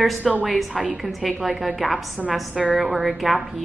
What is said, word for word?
There's still ways how you can take like a gap semester or a gap